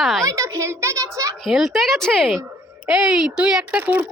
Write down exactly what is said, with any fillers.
ওই তো খেলতে গেছে খেলতে গেছে এই তুই একটা কুড়কুড়ে